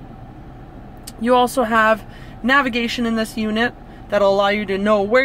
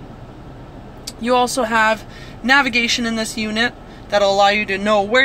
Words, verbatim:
You also have navigation in this unit that'll allow you to know where